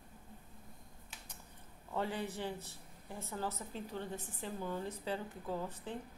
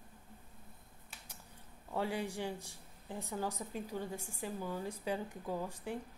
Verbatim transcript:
Olha aí, gente, essa é a nossa pintura dessa semana. Espero que gostem.